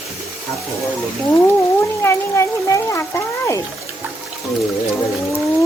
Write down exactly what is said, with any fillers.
ครับผมอู้นี่ไงนี่ไงที่แม่อยากได้เออ